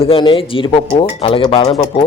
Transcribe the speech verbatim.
ముందుగానే జీడిపప్పు అలాగే బాదం పప్పు